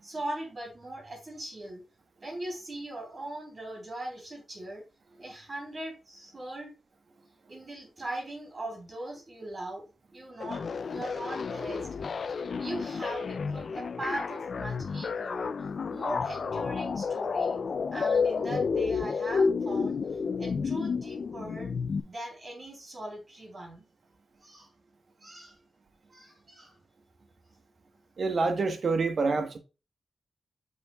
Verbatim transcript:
solid but more essential. When you see your own ro- joy reflected a hundredfold in the thriving of those you love, you not you are not blessed. You have become a part of much eager, more enduring story, and in that day I have found a truth deeper than any solitary one. A larger story, perhaps